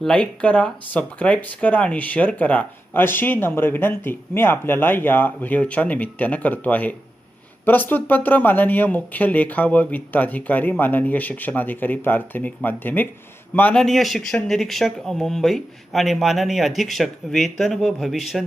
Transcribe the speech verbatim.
Like करा, subscribe करा आणि शेअर करा अशी नम्र विनंती मी आपल्याला या व्हिडिओच्या निमित्तानं करतो आहे। प्रस्तुत पत्र माननीय मुख्य लेखा व वित्त अधिकारी, माननीय शिक्षणाधिकारी प्राथमिक माध्यमिक, माननीय शिक्षण निरीक्षक मुंबई आणि माननीय अधीक्षक वेतन व भविष्य